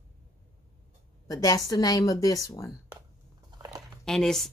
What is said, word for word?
But that's the name of this one. And it's